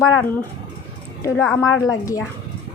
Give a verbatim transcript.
বাড়ানো এটা হলো আমার লাগিয়া।